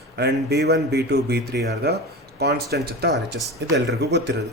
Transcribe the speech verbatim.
And B one B to B three are the constants of the R H S. ಇದು ಎಲ್ರಿಗೂ ಗೊತ್ತಿರೋದು.